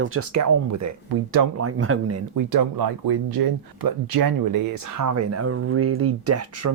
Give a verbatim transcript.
He'll just get on with it. We don't like moaning, we don't like whinging, but generally it's having a really detrimental